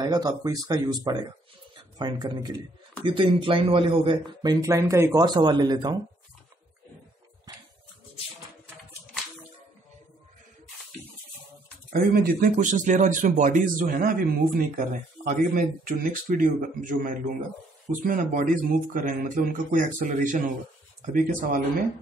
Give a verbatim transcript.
आएगा तो आपको इसका यूज पड़ेगा फाइंड करने के लिए। ये तो इंक्लाइन वाले हो गए। मैं इंक्लाइन का एक और सवाल ले लेता हूं। अभी मैं जितने क्वेश्चंस ले रहा हूँ जिसमें बॉडीज जो है ना अभी मूव नहीं कर रहे हैं, आगे मैं जो नेक्स्ट वीडियो जो मैं लूंगा उसमें ना बॉडीज मूव कर रहे हैं, मतलब उनका कोई एक्सेलरेशन होगा। अभी के सवालों में